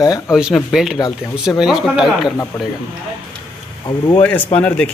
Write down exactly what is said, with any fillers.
है और इसमें बेल्ट डालते हैं, उससे पहले इसको टाइट करना पड़ेगा। और वो स्पैनर देखिए